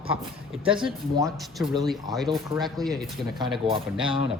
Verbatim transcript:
It doesn't want to really idle correctly. It's going to kind of go up and down, up